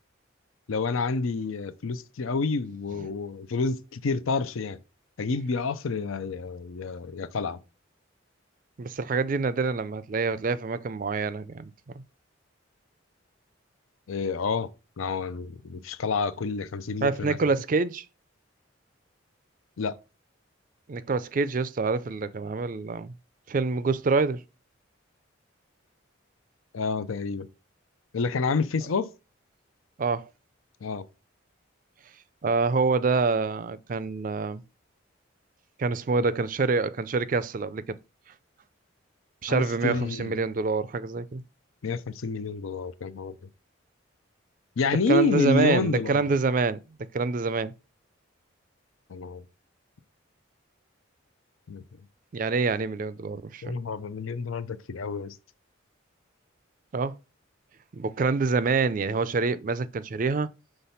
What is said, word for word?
لو انا عندي فلوس كتير قوي و- وفلوس كتير طرش يعني، اجيب يا قصر يا يا يا يا قلعه. بس الحاجات دي نادرا لما هتلاقيها، هتلاقيها في أماكن معينة يعني، فاهم؟ اه آه، ما هو مفيش قلعه كل خمسين عارف متر مثلا. نيكولاس كيج؟ لا. نيكولاس كيج يا اسطى، عارف اللي كان عامل فيلم جوست رايدر؟ اه تقريبا، اللي كان عامل فيس اوف. اه. اه. آه، هو ده. كان آه كان اسمه ايه ده، كان شاري كان شاري كاسل قبل كده، مش عارف ب مية وخمسين كاستل. مليون دولار حاجة زي كده. مية وخمسين مليون دولار كان هو ده؟ ده يعني الكلام ايه ده زمان، مليون ده الكلام ده دولار؟ زمان، ده الكلام ده زمان. انا يعني ايه يعني ايه مليون دولار؟ مش يا فاهم. نهار أبيض، مليون دولار ده كتير قوي يا اسطى. اه. والكلام ده زمان يعني، هو شاري مثلا، كان شاريها